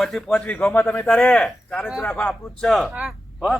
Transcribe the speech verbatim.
પછી પાંચ વીઘોમાં તમે તારે તારે જ રાખો આપવું જ છે.